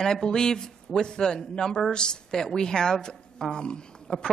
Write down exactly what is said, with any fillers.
And I believe with the numbers that we have um,